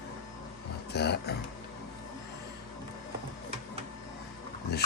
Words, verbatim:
Like that.